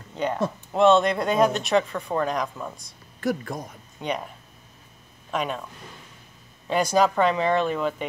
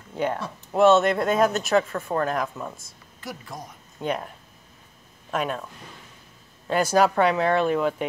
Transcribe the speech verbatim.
Yeah. Huh. Well, they they had oh. the truck for four and a half months. Good God. Yeah. I know. And it's not primarily what they